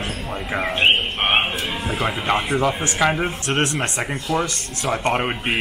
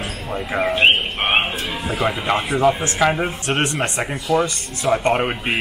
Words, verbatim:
like uh, like going to the doctor's office, kind of. So this is my second course, so I thought it would be